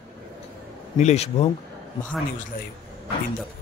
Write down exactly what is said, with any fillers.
Nilesh Bhong, Mahanews live, Indapur.